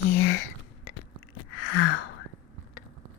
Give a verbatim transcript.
and out.